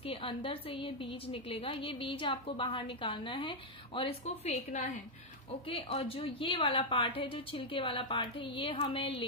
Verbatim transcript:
के अंदर से ये बीज निकलेगा, ये बीज आपको बाहर निकालना है और इसको फेंकना है। ओके, और जो ये वाला पार्ट है, जो छिलके वाला पार्ट है, ये हमें